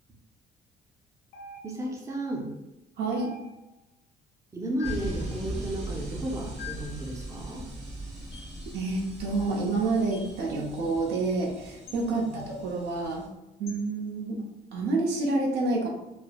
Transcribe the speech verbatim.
美咲さん、はい。今まで旅行行った中でどこが良かったですか？えーっと、今まで行った旅行で良かったところは、うーん、あまり知られてないかも。